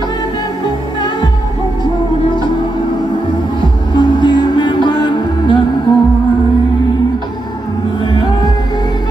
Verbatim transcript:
(no speech)